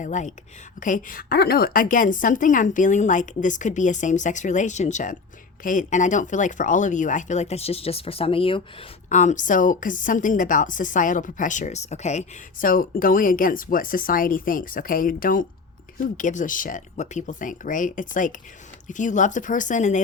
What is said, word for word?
I like. Okay, I don't know. Again, something I'm feeling like this could be a same-sex relationship. Okay, and I don't feel like for all of you, I feel like that's just, just for some of you. Um, so, because something about societal pressures, okay? So going against what society thinks, okay? Don't, who gives a shit what people think, right? It's like, if you love the person and they